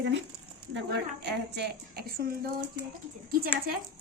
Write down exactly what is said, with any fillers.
তারপর হচ্ছে একটা সুন্দর কিচেন আছে।